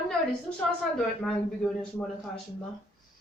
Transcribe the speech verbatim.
Ben de öyleydim. Şu an sen de öğretmen gibi görünüyorsun bu arada karşımda.